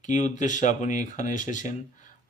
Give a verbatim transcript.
কি উদ্দেশ্যে আপনি এখানে এসেছেন